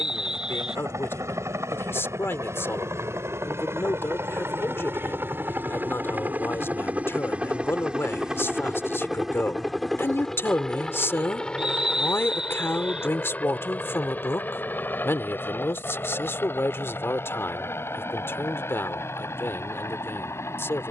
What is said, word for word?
being outwitted, that he sprang at Solomon, and would no doubt have injured him, had not our wise man turned and run away as fast as he could go. Can you tell me, sir, why a cow drinks water from a brook? Many of the most successful writers of our time have been turned down again and again. Several